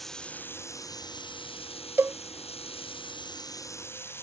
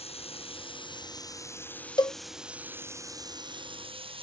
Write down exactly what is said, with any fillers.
(no speech)